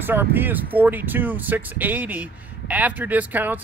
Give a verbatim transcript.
X R P is forty-two thousand six hundred eighty dollars after discounts.